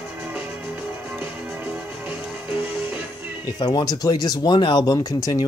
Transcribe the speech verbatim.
If I want to play just one album continuously,